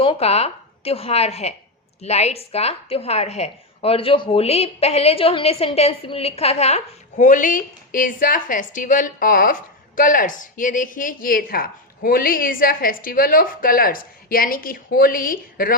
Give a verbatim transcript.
का त्योहार है, लाइट्स का त्योहार है। और जो होली पहले जो हमने सेंटेंस में लिखा था, Holi is a festival of colours, ये देखिए ये था, Holi is a festival of colours, यानी कि होली